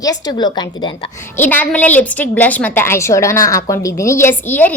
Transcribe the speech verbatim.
ಎಷ್ಟು ಗ್ಲೋ ಕಾಣ್ತಿದೆ ಅಂತ. ಇದಾದ್ಮೇಲೆ ಲಿಪ್ಸ್ಟಿಕ್, ಬ್ಲಷ್ ಮತ್ತೆ ಐ ಶೋಡೋನ ಹಾಕೊಂಡಿದ್ದೀನಿ. S year